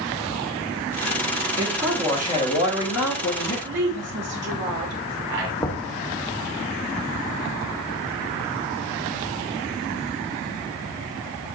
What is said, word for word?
If Frogwash had a watery mouth when you hit leave us, Mister Gerard. I...